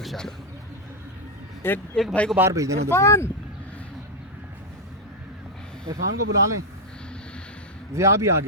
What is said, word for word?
एक एक भाई को बाहर भेज देना। इरफान इरफान को बुला लें, ज़िया भी आ गया।